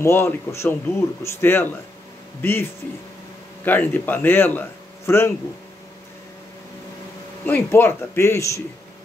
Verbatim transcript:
mole, colchão duro, costela, bife, carne de panela, frango, não importa, peixe,